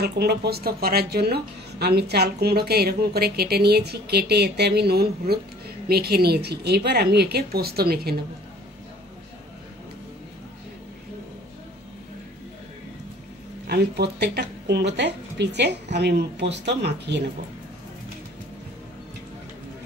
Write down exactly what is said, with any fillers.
চাল কুমড়ো পোস্ত করার জন্য আমি চাল কুমড়োকে এরকম করে কেটে নিয়েছি। কেটে এতে আমি নুন হলুদ মেখে নিয়েছি। এইবার আমি একে পোস্ত মেখে নেব। আমি প্রত্যেকটা কুমড়োতে পিচে আমি পোস্ত মাখিয়ে নেব।